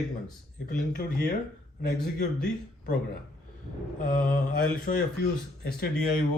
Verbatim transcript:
statements. It will include here and execute the program. Uh, I'll show you a few stdio